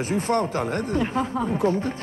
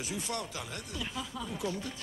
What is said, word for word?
Dat is uw fout dan, hè? Hoe komt het?